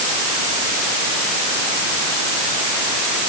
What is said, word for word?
(no speech)